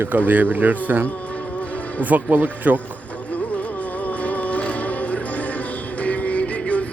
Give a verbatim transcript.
yakalayabilirsem. Ufak balık çok.